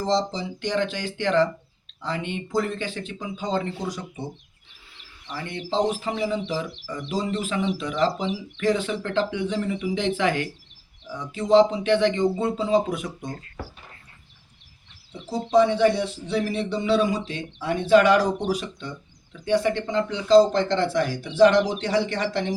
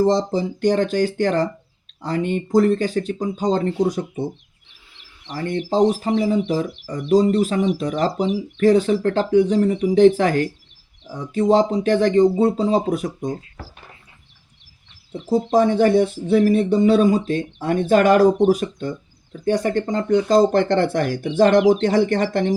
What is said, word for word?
किंवा आपण तेरा चाळीस तेरा आणि फुलविक ॲसिडची पण फवारणी करू शकतो. आणि पाऊस थांबल्यानंतर दोन दिवसानंतर आपण फेरस सल्फेट आपल्याला जमिनीतून द्यायचं आहे किंवा आपण त्या जागेवर गुळ पण वापरू शकतो. तर खूप पाणी झाल्यास जमीन एकदम नरम होते आणि झाड आडवं पडू शकतं. तर त्यासाठी पण आपल्याला काय उपाय करायचा आहे, तर झाडाभोवती हलक्या हाताने